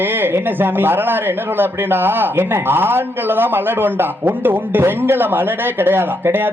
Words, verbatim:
என்ன சாமி வரலாறு என்ன சொல்ல அப்படின்னா என்ன ஆண்கள் தான் மலடு உண்டா உண்டு உண்டு பெண்கள மலடே கிடையாதா கிடையாது